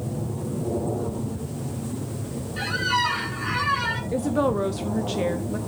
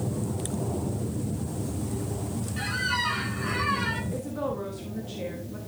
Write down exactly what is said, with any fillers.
Isabel rose from her chair.